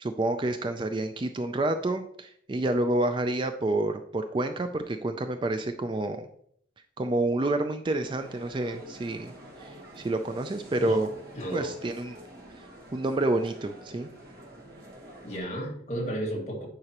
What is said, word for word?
Supongo que descansaría en Quito un rato y ya luego bajaría por, por Cuenca, porque Cuenca me parece como, como un lugar muy interesante. No sé si, si lo conoces, No, pero no, no. pues tiene un, un nombre bonito, ¿sí? Ya, cosa para mí es un poco